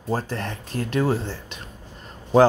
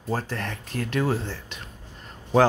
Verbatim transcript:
what the heck do you do with it? Well,